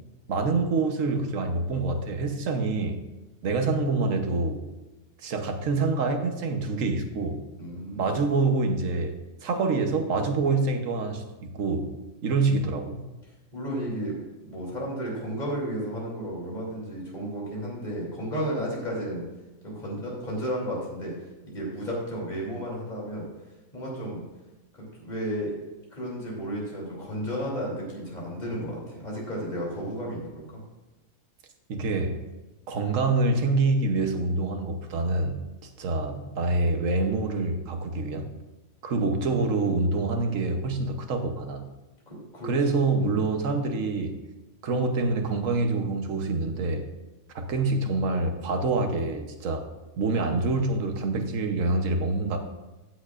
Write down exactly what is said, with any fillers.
많은 곳을 그렇게 많이 못 본 것 같아. 헬스장이 내가 사는 곳만 해도 진짜 같은 상가에 헬스장이 두 개 있고, 음, 마주보고 이제 사거리에서 마주보고 헬스장이 또 하나 있고, 이런 식이더라고. 물론 이게 뭐 사람들의 건강을 위해서 하는 거 얼마든지 좋은 거긴 한데 건강은 아직까지는 좀 건전, 건전한 것 같은데 이게 무작정 외모만 하다면 뭔가 좀 왜 그런지 모르겠지만 좀 건전하다는 느낌이 잘 안 드는 것 같아. 아직까지 내가 거부감이 있는 걸까? 이게 건강을 챙기기 위해서 운동하는 것보다는 진짜 나의 외모를 가꾸기 위한 그 목적으로 운동하는 게 훨씬 더 크다고 봐, 난. 그, 그래서 그렇지. 물론 사람들이 그런 것 때문에 건강해지고 좋을 수 있는데 가끔씩 정말 과도하게 진짜 몸에 안 좋을 정도로 단백질 영양제를 먹는다.